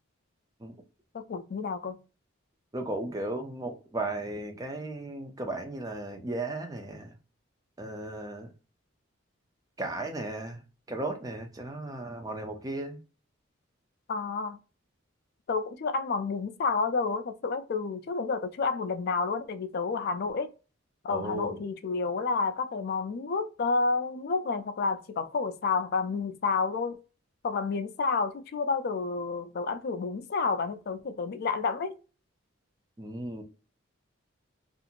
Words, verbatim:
Rốt cuộc như nào cô? Rau củ, kiểu, một vài cái cơ bản như là giá nè, ờ, cải nè, cà rốt nè, cho nó màu này màu kia. À, tớ cũng chưa ăn món bún xào bao giờ ấy. Thật sự ấy, từ trước đến giờ tớ chưa ăn một lần nào luôn, tại vì tớ ở Hà Nội ấy. Ồ, Ở Hà Nội thì chủ yếu là các cái món nước ờ, nước này, hoặc là chỉ có phở xào hoặc là mì xào thôi, hoặc là miến xào, chứ chưa bao giờ tớ ăn thử bún xào cả, nên tớ kiểu tớ bị lạ lẫm ấy. ừm.